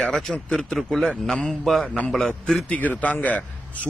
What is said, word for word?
யாராச்சும் திருத்துறதுக்குள்ள நம்ம நம்மள திருத்திக்கிறது தாங்க